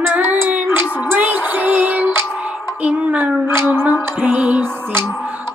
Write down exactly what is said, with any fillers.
mind is racing, in my room I'm pacing.